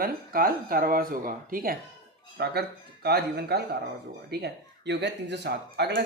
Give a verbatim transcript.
जीवन काल कारावास होगा, ठीक है, प्राकृत का जीवन काल कारावास होगा, ठीक है। ये हो गया तीन सौ सात। अगला